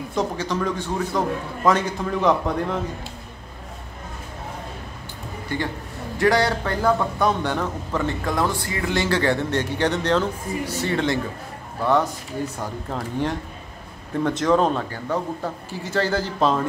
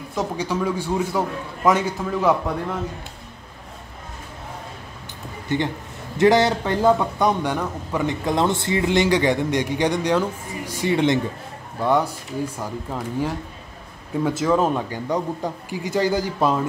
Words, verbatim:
ਧੁੱਪ ਕਿੱਥੋਂ ਮਿਲੂਗੀ, ਸੂਰਜ ਤੋਂ ਪਾਣੀ ਕਿੱਥੋਂ ਮਿਲੂਗਾ, ਆਪਾਂ ਦੇਵਾਂਗੇ। ਠੀਕ ਹੈ। ਜਿਹੜਾ ਯਾਰ ਪਹਿਲਾ ਪੱਤਾ ਹੁੰਦਾ ਨਾ ਉੱਪਰ ਨਿਕਲਦਾ ਉਹਨੂੰ ਸੀਡਲਿੰਗ ਕਹਿ ਦਿੰਦੇ ਆ। ਕੀ ਕਹਿ ਦਿੰਦੇ ਆ ਉਹਨੂੰ? ਸੀਡਲਿੰਗ। ਬਸ ਇਹ ਸਾਰੀ ਕਹਾਣੀ ਹੈ। ਤੇ ਮੈਚਿਓਰ ਹੋਣ ਲੱਗ ਜਾਂਦਾ ਉਹ ਬੂਟਾ। ਕੀ ਕੀ ਚਾਹੀਦਾ ਜੀ? ਪਾਣੀ।